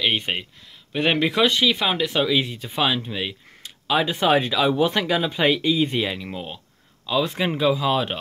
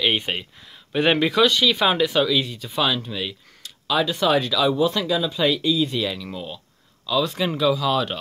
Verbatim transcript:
easy. But then because she found it so easy to find me, I decided I wasn't going to play easy anymore. I was going to go harder.